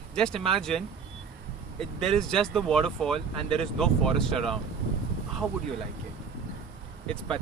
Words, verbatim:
Just imagine it, there is just the waterfall and there is no forest around. How would you like it? It's pathetic.